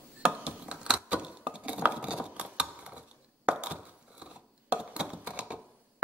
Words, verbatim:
(no speech)